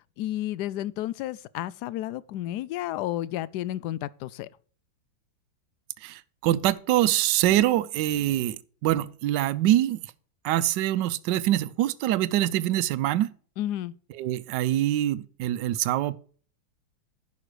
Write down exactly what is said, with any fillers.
Y desde entonces, ¿has hablado con ella o ya tienen contacto cero? Contacto cero, eh, bueno, la vi hace unos tres fines justo la vi también este fin de semana, Ujú. eh, ahí el el sábado